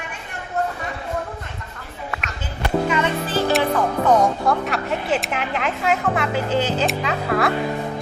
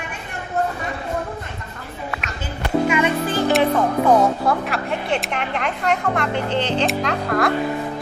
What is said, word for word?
ได้นำตัวสมาร์ทโฟนรุ่นใหม่จากซัมซุงค่ะเป็น Galaxy เอ สองสิบสอง พร้อมกับแพ็กเกจการย้ายค่ายเข้ามาเป็น เอ เอส นะคะ